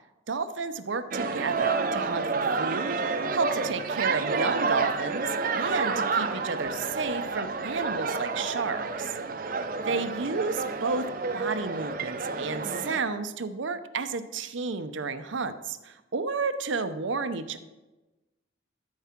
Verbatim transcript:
Dolphins work together to hunt for food, help to take care of young dolphins, and to keep each other safe from animals like sharks. They use both body movements and sounds to work as a team during hunts or to warn each